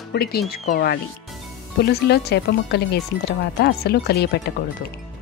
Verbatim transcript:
ఉడికించుకోవాలి. పులుసులో చేప ముక్కలు వేసిన తర్వాత అస్సలు కలియపెట్టకూడదు.